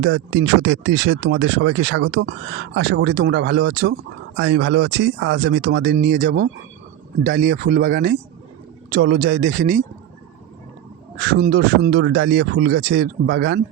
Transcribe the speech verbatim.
তিনশো তেত্রিশে তোমাদের সবাইকে স্বাগত। আশা করি তোমরা ভালো আছো, আমি ভালো আছি। আজ আমি তোমাদের নিয়ে যাব ডালিয়া ফুল বাগানে। চলো যাই দেখে নিই সুন্দর সুন্দর ডালিয়া ফুল গাছের বাগান।